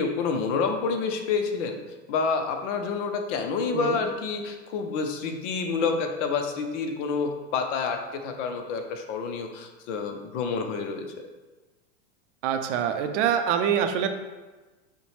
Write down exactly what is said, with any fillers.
কোনো মনোরম পরিবেশ পেয়েছিলেন? বা আপনার জন্য ওটা কেনই বা হুম। আরকি খুব স্মৃতিমূলক একটা বা স্মৃতির কোনো পাতায় আটকে থাকার মতো একটা স্মরণীয় স ভ্রমণ হয়ে রয়েছে? আচ্ছা, এটা আমি আসলে